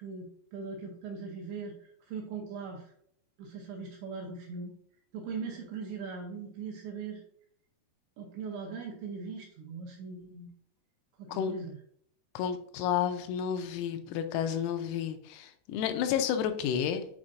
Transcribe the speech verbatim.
que, pelo aquilo que estamos a viver, que foi o Conclave. Não sei se ouviste falar do filme. Estou com imensa curiosidade e queria saber a opinião de alguém que tenha visto, ou assim, qualquer Com, coisa. Conclave não vi, por acaso não vi. Ne- Mas é sobre o quê?